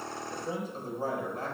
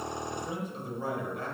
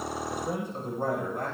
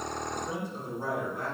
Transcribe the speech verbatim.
Friends of the writer